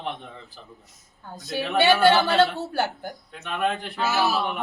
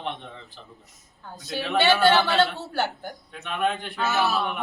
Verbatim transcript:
चालू करा. शेंड्या तर आम्हाला खूप लागतात. नारळाच्या शेंड्या आम्हाला